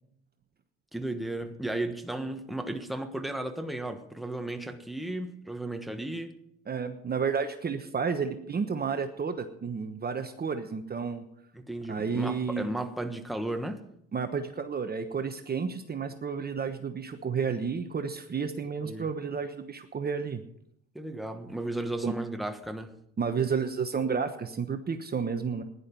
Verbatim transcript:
Que doideira. E aí ele te dá um- uma, ele te dá uma coordenada também, ó. Provavelmente aqui, provavelmente ali. É, na verdade, o que ele faz, ele pinta uma área toda com várias cores. Então, Entendi. Mapa, é aí, mapa de calor, né? mapa de calor. Aí, cores quentes tem mais probabilidade do bicho correr ali, e cores frias tem menos E, probabilidade do bicho correr ali. que legal. Uma visualização mais gráfica, né? Uma visualização gráfica, assim, por pixel mesmo, né?